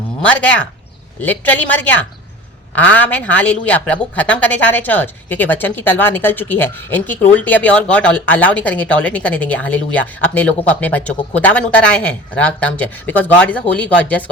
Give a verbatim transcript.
मर गया, लिटरली मर गया। आमेन, हालेलुया। प्रभु खत्म करने जा रहे चर्च, क्योंकि वचन की तलवार निकल चुकी है। इनकी क्रूरटी अभी और गॉड अलाउ नहीं करेंगे, टॉलरेट नहीं करने देंगे। हालेलुया। अपने लोगों को, अपने बच्चों को खुदावन उतर आए हैं, राग तमज, because God is a Holi God, just